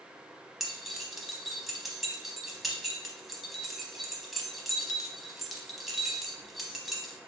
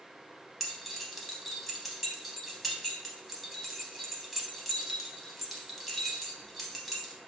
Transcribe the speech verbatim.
(no speech)